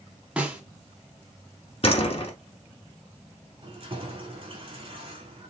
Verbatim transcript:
(no speech)